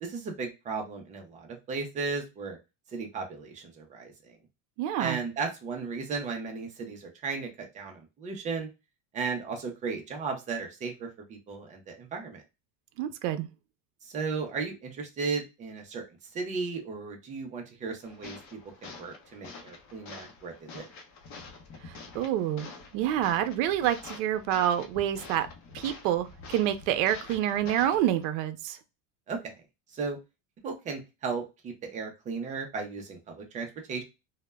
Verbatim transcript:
This is a big problem in a lot of places where city populations are rising. Yeah. And that's one reason why many cities are trying to cut down on pollution and also create jobs that are safer for people and the environment. That's good. So, are you interested in a certain city, or do you want to hear some ways people can work to make air cleaner where they live? Ooh, yeah. I'd really like to hear about ways that people can make the air cleaner in their own neighborhoods. Okay, so people can help keep the air cleaner by using public transportation.